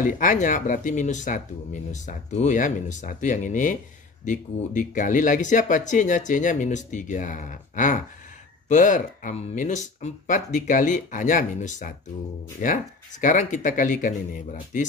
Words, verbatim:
A-nya berarti minus satu. Minus satu ya, minus satu yang ini dikali lagi siapa? C-nya, C-nya minus tiga. Ah, per um, minus empat dikali A-nya minus satu ya. Sekarang kita kalikan ini, berarti